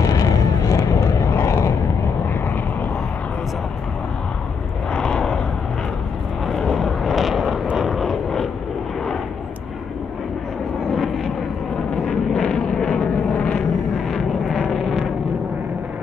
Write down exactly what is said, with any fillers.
Nose up.